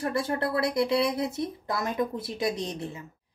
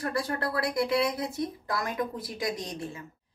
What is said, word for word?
ছোট ছোট করে কেটে রেখেছি টমেটো কুচিটা দিয়ে দিলাম।